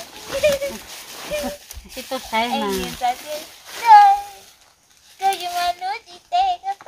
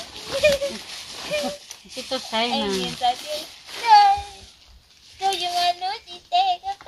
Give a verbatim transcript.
Ito tayo na. Ayun, sabi. No! Ito yung ano, si Teka.